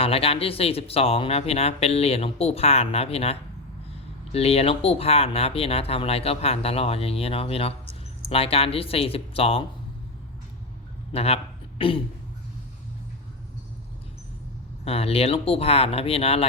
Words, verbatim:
รายการที่สี่สิบสองนะพี่นะเป็นเหรียญหลวงปู่ผ่านนะพี่นะเหรียญหลวงปู่ผ่านนะพี่นะทำอะไรก็ผ่านตลอดอย่างเงี้ยเนาะพี่เนาะรายการที่สี่สิบสองนะครับ อ่าเหรียญหลวงปู่ผ่านนะพี่นะ